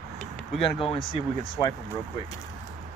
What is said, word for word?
We're gonna go and see if we can swipe them real quick.